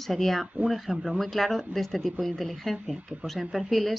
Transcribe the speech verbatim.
sería un ejemplo muy claro de este tipo de inteligencia, que poseen perfiles